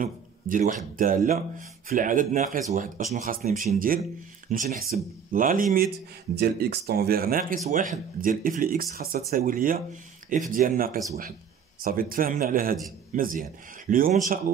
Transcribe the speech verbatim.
ديال واحد الداله في العدد ناقص واحد. اشنو خاصني نمشي ندير؟ نمشي نحسب لا ليميت ديال اكس طونفيغ ناقص واحد ديال اف لي اكس خاصها تساوي ليا اف ديال ناقص واحد. صافي تفاهمنا على هذه مزيان. اليوم ان شاء الله